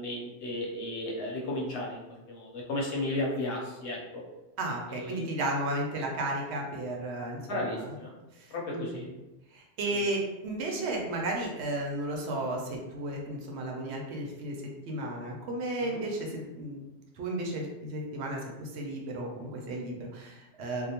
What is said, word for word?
Mente e ricominciare in qualche modo. È come se mi riavviassi, ecco. Ah okay, quindi ti dà nuovamente la carica per insomma Bravissima, proprio così. E invece magari, ehm, non lo so se tu, ehm, insomma lavori anche il fine settimana, come Mh-mh. invece se, mhmm, tu invece il fine settimana se fosse libero o comunque sei libero, ehm